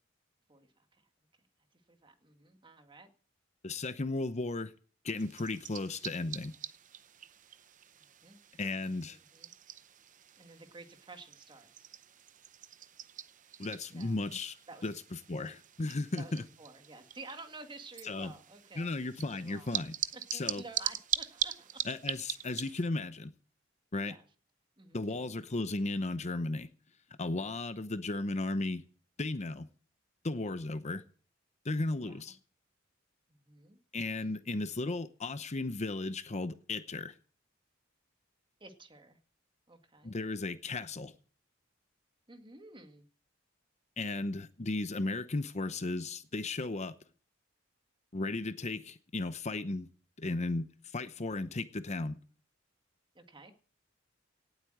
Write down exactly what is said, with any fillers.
The Second World War getting pretty close to ending. Mm-hmm. And and then the Great Depression starts. That's yeah. much that was, that's before. That was before, yeah. See, I don't know history so, well. Okay. No, no, you're fine. You're fine. So as as you can imagine, right? Yeah. Mm-hmm. The walls are closing in on Germany. A lot of the German army, they know the war's over. They're going to lose. Mm-hmm. And in this little Austrian village called Itter. Itter. Okay. There is a castle. Mm-hmm. And these American forces, they show up ready to take, you know, fight and, and, and fight for and take the town. Okay.